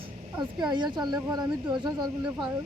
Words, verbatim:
আজকে আইয়া চারলে পর আমি দশ হাজার বলে